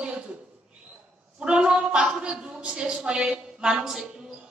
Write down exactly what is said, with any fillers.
পুরনো পাথরের যুগ শেষ হয়ে মানুষ একটু